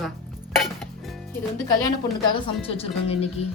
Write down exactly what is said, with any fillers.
இது வந்து கல்யாண பொண்ணுக்காக சமைச்சு வச்சிருக்காங்க இன்னைக்கு.